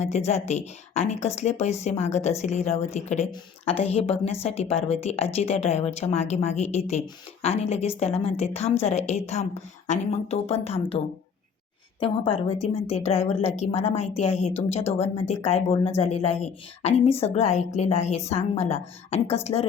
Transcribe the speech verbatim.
ते जाते आणि कसले पैसे मागत असेल इरावतीकडे। आता हे बघण्यासाठी पार्वती आजी त्या ड्रायव्हरच्या मागे मागे येते आणि लगेच त्याला म्हणते थांब जरा, ए थांब, आणि मग तो पण थांबतो। तेव्हा पार्वती म्हणते ड्रायव्हरला की मला माहिती आहे तुमच्या दोघांमध्ये काय बोलणं झालेलं आहे आणि मी सगळं ऐकलेलं आहे, सांग मला, आणि कसलं